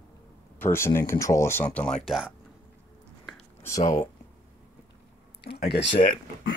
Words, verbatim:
person in control of something like that. So, like I said,